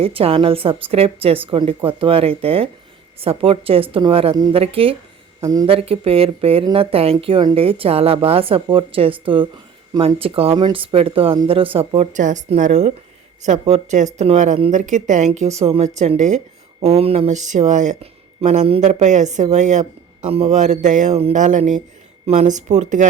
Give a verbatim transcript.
Channel subscribe చేసుకోండి. కొత్తవారైతే support చేస్తున్న వారందరికీ అందరికీ పేరు పేరున థ్యాంక్ యూ అండి. చాలా బాగా సపోర్ట్ చేస్తూ మంచి కామెంట్స్ పెడుతూ అందరూ సపోర్ట్ చేస్తున్నారు. సపోర్ట్ చేస్తున్న వారందరికీ థ్యాంక్ యూ సో మచ్ అండి. ఓం నమ శివాయ. మనందరిపై శివయ్య అమ్మవారి దయ ఉండాలని మనస్ఫూర్తిగా